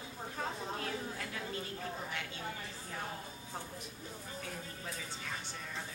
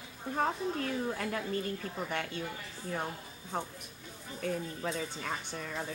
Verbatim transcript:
And how often do you end up meeting people that you, you know, helped in, whether it's an accident or other